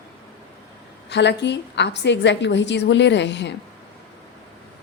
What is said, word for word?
हालांकि आपसे एग्जैक्टली वही चीज़ वो ले रहे हैं।